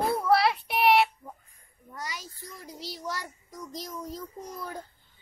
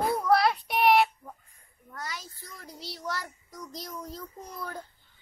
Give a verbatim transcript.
Overstep. Why should we work to give you food?